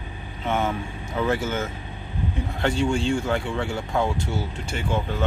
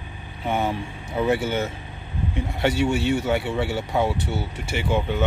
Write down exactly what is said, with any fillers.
um, a regular, you know, as you would use like a regular power tool to take off the